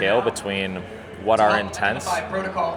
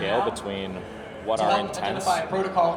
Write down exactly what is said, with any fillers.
between what our intents